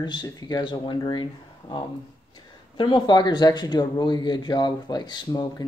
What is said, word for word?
if you guys are wondering. Um, thermal foggers actually do a really good job with like smoke and